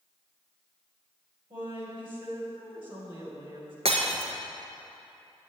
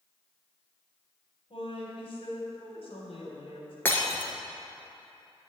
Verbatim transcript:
Why, he said, it's only a Wednesday.